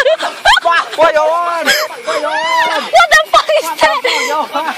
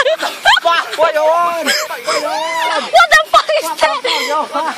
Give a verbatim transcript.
What the fuck? What the fuck is that?